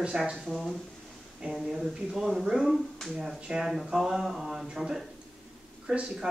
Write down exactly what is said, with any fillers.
saxophone, and the other people in the room, we have Chad McCullough on trumpet, Chris